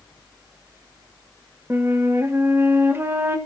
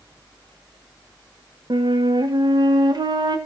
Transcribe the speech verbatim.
(no speech)